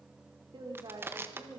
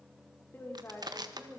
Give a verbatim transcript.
Billy Driver two